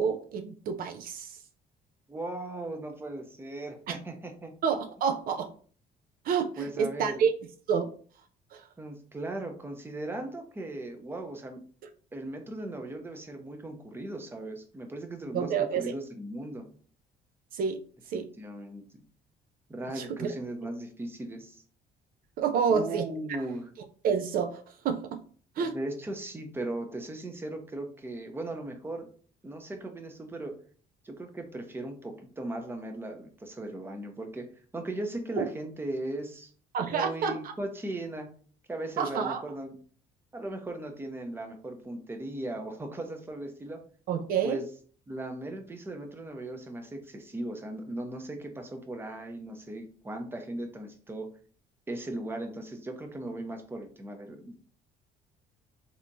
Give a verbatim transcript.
en tu país. Wow, no puede ser. Pues a Está ver, denso. pues, claro, considerando que, wow, o sea, el metro de Nueva York debe ser muy concurrido, ¿sabes? Me parece que es de los Yo más creo que concurridos sí. del mundo, Sí, sí. efectivamente. Rayos, Yo qué creo. opciones más difíciles. Oh, sí. Uh, Intenso. de hecho, sí, pero te soy sincero, creo que, bueno, a lo mejor, no sé qué opinas tú, pero yo creo que prefiero un poquito más lamer la taza del baño, porque aunque yo sé que la gente es Ajá. muy cochina, que a veces a lo mejor Ajá. no, a lo mejor no tienen la mejor puntería o cosas por el estilo, Ok. pues lamer el piso del metro de Nueva York se me hace excesivo, o sea, no, no no sé qué pasó por ahí, no sé cuánta gente transitó ese lugar, entonces yo creo que me voy más por el tema del